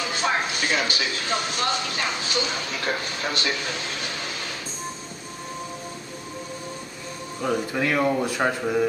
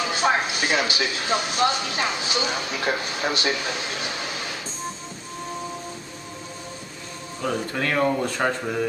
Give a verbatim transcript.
You can have a seat. The fuck you sound stupid. Okay, have a seat. Well, the twenty-year-old was charged with